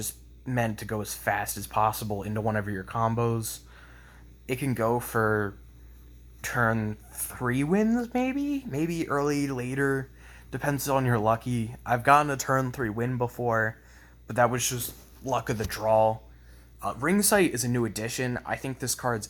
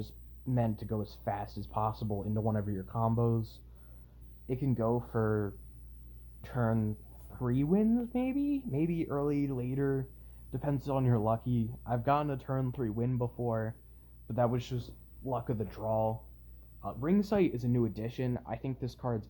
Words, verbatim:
just meant to go as fast as possible into one of your combos. It can go for turn three wins, maybe? Maybe early, later. Depends on your lucky. I've gotten a turn three win before, but that was just luck of the draw. Uh, Ring Sight is a new addition. I think this card's